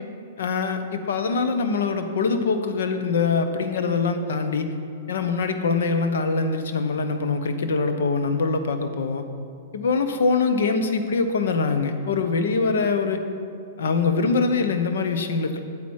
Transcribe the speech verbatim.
அ இப்ப அதனால நம்மளோட பொழுதுபோக்குகள் இந்த அப்படிங்கிறதெல்லாம் தாண்டி ஏன்னா முன்னாடி குழந்தைகள்லாம் காலைல எந்திரிச்சு நம்மலாம் என்ன பண்ணுவோம், கிரிக்கெட் விளையாட போவோம், நண்பர்கள பார்க்க போவோம். இப்போலாம் ஃபோனு, கேம்ஸ் இப்படியே உட்காந்துடுறாங்க. ஒரு வெளிய வர ஒரு அவங்க விரும்புறதே இல்ல இந்த மாரி விஷயங்களுக்கு.